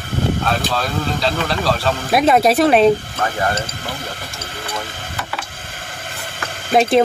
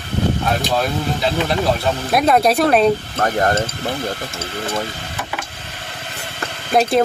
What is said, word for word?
À đúng rồi, đánh luôn đánh rồi xong. Đánh rồi chạy xuống liền. ba giờ đi, bốn giờ có phụ quay. Đây chiều